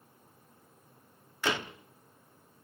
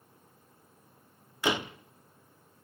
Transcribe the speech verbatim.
(no speech)